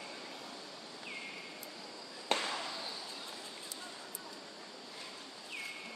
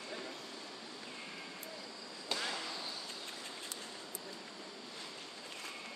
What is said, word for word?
(no speech)